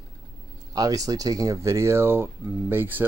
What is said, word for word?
Obviously taking a video makes it